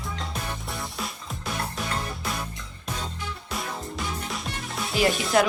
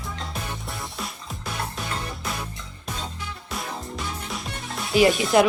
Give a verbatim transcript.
ही अशी सर्व